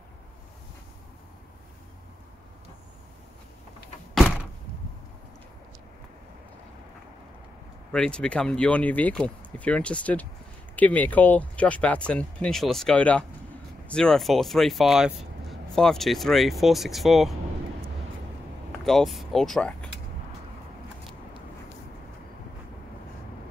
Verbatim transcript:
Ready to become your new vehicle. If you're interested, give me a call. Josh Batson, Peninsula Skoda, zero four three five, five two three, four six four, Golf All Track.